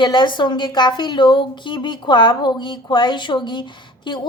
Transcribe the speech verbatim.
jealous होंगे, काफ़ी लोगों की भी ख्वाब होगी, ख्वाहिश होगी कि